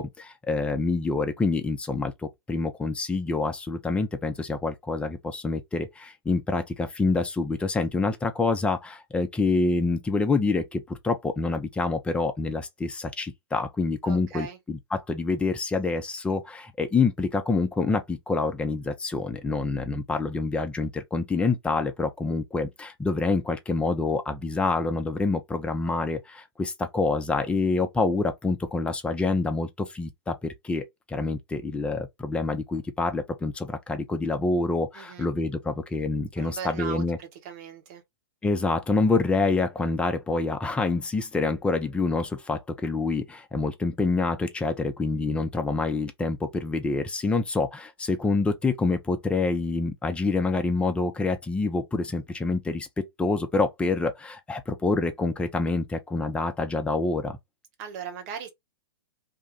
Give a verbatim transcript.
ehm, migliore. Quindi, insomma, il tuo primo consiglio assolutamente penso sia qualcosa che posso mettere in pratica fin da subito. Senti, un'altra cosa, ehm, che, mhmm, ti volevo dire è che purtroppo non abitiamo però nella stessa città, quindi comunque il Okay. il fatto di vedersi adesso, ehm, implica comunque una piccola organizzazione. Non non parlo di un viaggio intercontinentale, però comunque dovrei in qualche modo avvisarlo, no, dovremmo programmare questa cosa e ho paura appunto con la sua agenda molto fitta perché chiaramente il problema di cui ti parlo è proprio un sovraccarico di lavoro, lo Mh-mh. vedo proprio che mhmm, che non Un sta burnout bene. praticamente. Esatto, non vorrei ecco andare poi a a insistere ancora di più, no, sul fatto che lui è molto impegnato, eccetera, e quindi non trova mai il tempo per vedersi. Non so, secondo te come potrei, mhmm, agire magari in modo creativo oppure semplicemente rispettoso, però per, eh, proporre concretamente, ecco, una data già da ora? Allora magari